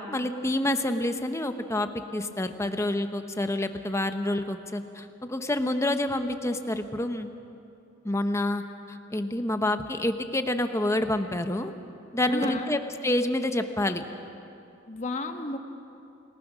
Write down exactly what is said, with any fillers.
మళ్ళీ theme assemblies అని ఒక టాపిక్ ఇస్తారు. పది రోజులకొకసారో, లేపోతే వారం రోజులకొకసారి. ఒక్కొక్కసారి ముందు రోజే పంపించేస్తారు. ఇప్పుడు మొన్న ఏంటి మా బాబుకి ఎటికెట్ అని ఒక వర్డ్ పంపారు. దాని గురించి రేపు స్టేజ్ మీద చెప్పాలి. వామ్మో!